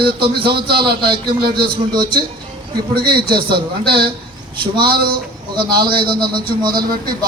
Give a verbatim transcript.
తొమ్మిది సంవత్సరాలు అట్లా అక్యుములేట్ చేసుకుంటూ వచ్చి ఇప్పటికీ ఇచ్చేస్తారు. అంటే సుమారు ఒక నాలుగైదు వందల నుంచి మొదలుపెట్టి